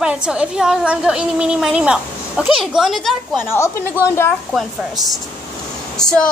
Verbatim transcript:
Right, so if you all want to go eeny, meeny, miny, mo. Okay, the glow in the dark one. I'll open the glow in the dark one first. So